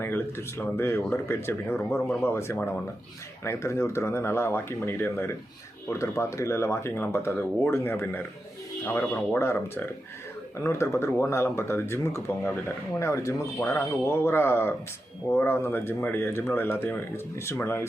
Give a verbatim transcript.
Health டிப்ஸில் வந்து உடற்பயிற்சி அப்படிங்கிறது ரொம்ப ரொம்ப ரொம்ப அவசியமான ஒன்று. எனக்கு தெரிஞ்ச ஒருத்தர் வந்து நல்லா வாக்கிங் பண்ணிக்கிட்டே இருந்தார். ஒருத்தர் பார்த்துட்டு இல்லை இல்லை வாக்கிங்லாம் பார்த்தாது ஓடுங்க அப்படின்னாரு. அவர் அப்புறம் ஓட ஆரம்பித்தார். இன்னொருத்தர் பார்த்துட்டு ஓடினாலும் பார்த்தாது ஜிம்முக்கு போங்க அப்படின்னாரு. உடனே அவர் ஜிம்முக்கு போனார். அங்கே ஓவராக ஓவராக வந்து அந்த ஜிம் அடி ஜிம்மோட எல்லாத்தையும் இன்ஸ்ட்ருமெண்ட்லாம்